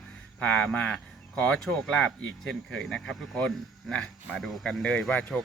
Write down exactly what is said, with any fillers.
พามาขอโชคลาภอีกเช่นเคยนะครับทุกคนนะมาดูกันเลยว่าโชค